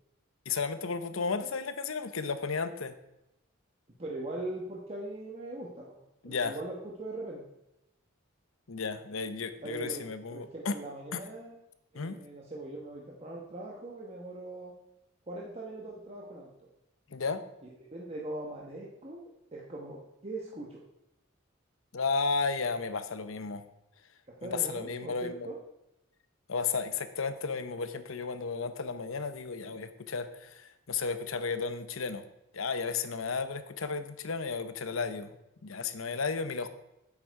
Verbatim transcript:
Y solamente por tu mamá te sabes las canciones porque las ponía antes. Pero igual porque a mí me gusta, porque igual lo Ya, escucho de repente. ya. Eh, Yo, yo creo Oye, que si me por, por pongo. ejemplo, en la mañana, ¿Mm? eh, no sé, pues yo me voy temprano al trabajo y me demoro cuarenta minutos de trabajo en auto. ¿Ya? Y depende de cómo amanezco, es como, ¿qué escucho? Ah, ya, me pasa lo mismo. Me ¿Cachai? Lo pasa lo mismo, mismo, ¿o lo mismo. cierto? Me pasa exactamente lo mismo. Por ejemplo, yo cuando me levanto en la mañana digo, ya voy a escuchar, no sé, voy a escuchar reggaetón chileno. Ya, y a veces no me da por escuchar reggaetón chileno, ya voy a escuchar Eladio. Ya, si no es Eladio, Milo.